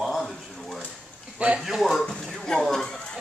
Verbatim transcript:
bondage in a way. Like you are, you are